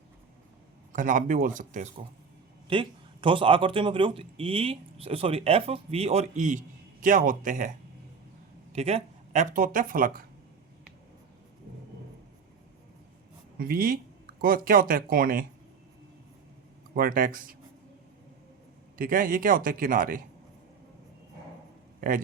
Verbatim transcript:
घनाभ भी बोल सकते हैं इसको, ठीक। ठोस आकृतियों में प्रयुक्त ई सॉरी एफ, वी और ई क्या होते हैं, ठीक है। एफ तो होता है फलक, वी को क्या होता है कोने, वर्टेक्स, ठीक है। ये क्या होता है किनारे,